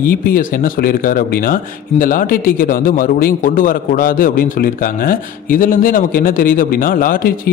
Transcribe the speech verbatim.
EPS என்ன சொல்லியிருக்காரு அப்படின்னா, இந்த லாட்டரி டிக்கெட்டை வந்து மறுபடியும் கொண்டு வரக்கூடாது அப்படின்னு சொல்லியிருக்காங்க. இதுலேருந்தே நமக்கு என்ன தெரியுது அப்படின்னா, லாட்டரி